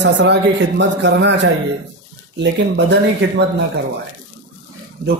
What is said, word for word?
ससुरा की खिदमत करना चाहिए, लेकिन बदनी खिदमत ना करवाए। जो